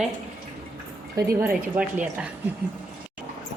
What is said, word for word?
कधी भरायची बाटली आता.